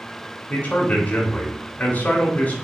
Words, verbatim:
He turned it gently and settled his